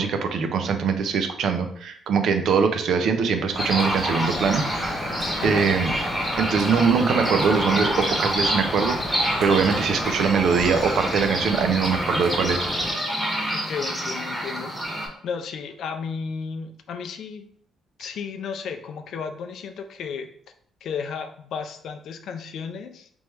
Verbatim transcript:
porque yo constantemente estoy escuchando, como que en todo lo que estoy haciendo siempre escucho música en segundo plano. Eh, entonces no, nunca me acuerdo de los nombres, o pocas veces me acuerdo, pero obviamente si escucho la melodía o parte de la canción, a mí no me acuerdo de cuál es. Ok, ok, entiendo. No, sí, a mí, a mí sí, sí, no sé, como que Bad Bunny siento que, que deja bastantes canciones